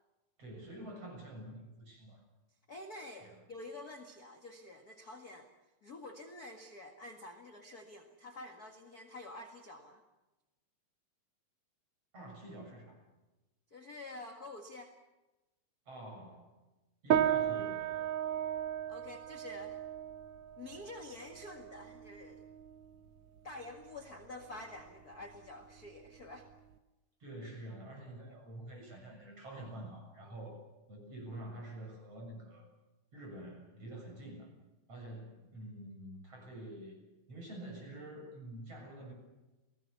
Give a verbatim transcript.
对，所以的话，他们这样的民族性嘛，哎，那对啊，有一个问题啊，就是那朝鲜如果真的是按咱们这个设定，它发展到今天，它有二踢脚吗？二踢脚是啥？就是核武器哦，应该会有，我觉得。，OK，就是名正言顺的，就是大言不惭的发展这个二踢脚事业，是吧？对，是这样的，而且你看，我们可以想象一下，朝鲜半岛，然后呃，地图上它是和那个日本离得很近的，而且嗯，它可以，因为现在其实嗯，亚洲那边。